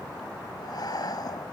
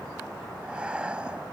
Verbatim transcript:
(no speech)